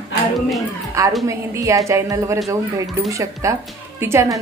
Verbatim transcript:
आरू मेहंदी या चॅनलवर जाऊन भेट देऊ शकता. तिच्या